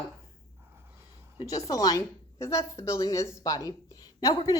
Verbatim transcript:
So just a line, because that's the building as its body. Now we're going to